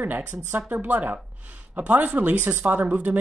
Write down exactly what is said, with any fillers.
necks and sucked their blood out. Upon his release, his father moved him